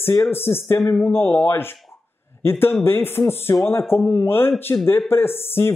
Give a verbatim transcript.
o sistema imunológico e também funciona como um antidepressivo.